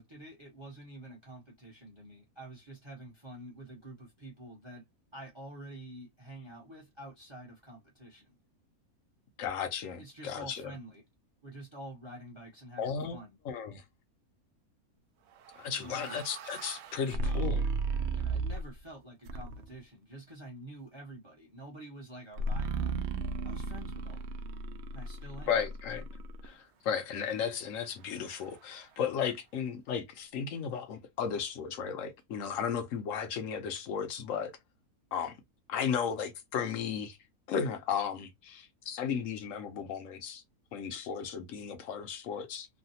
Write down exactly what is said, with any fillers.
did it, it wasn't even a competition to me. I was just having fun with a group of people that I already hang out with outside of competition. Gotcha. It's just gotcha. all friendly. We're just all riding bikes and having oh. fun. Gotcha. Wow, that's that's pretty cool. Yeah, it never felt like a competition, just because I knew everybody. Nobody was like a rival. I was friends with all of them, and I still am. Right, right. Right, and and that's and that's beautiful. But like in like thinking about like other sports, right? Like, you know, I don't know if you watch any other sports, but um I know like for me, um having these memorable moments playing sports or being a part of sports